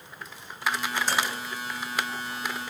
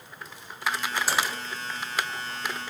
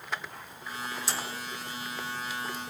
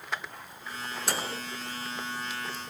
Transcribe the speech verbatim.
(no speech)